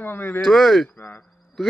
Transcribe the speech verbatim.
Three.